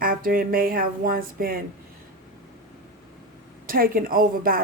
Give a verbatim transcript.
after it may have once been taken over by